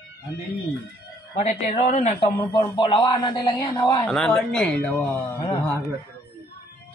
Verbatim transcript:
Andini. Pada teror ni nak kamu pun lawan ada lagi lawan. Ni lawan.